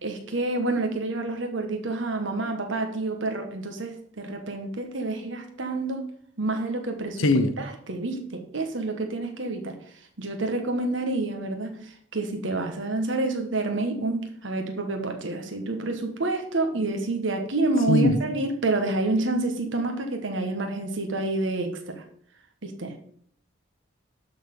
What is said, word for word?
es que, bueno, le quiero llevar los recuerditos a mamá, papá, tío, perro. Entonces, de repente te ves gastando más de lo que Sí, presupuestaste, ¿viste? Eso es lo que tienes que evitar. Yo te recomendaría, ¿verdad? Que si te vas a lanzar eso, terme un, haga tu propio budget, hacer tu presupuesto y decir, de aquí no me voy a sí. salir, pero dejáis un chancecito más para que tengáis el margencito ahí de extra, ¿viste?